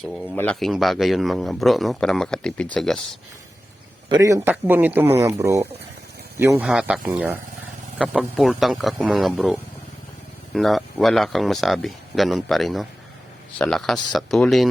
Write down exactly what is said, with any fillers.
So malaking bagay yun mga bro, no, para makatipid sa gas. Pero yung takbo nito mga bro, yung hatak niya, kapag full tank ako mga bro, na wala kang masabi, ganun pa rin, no, sa lakas, sa tulin.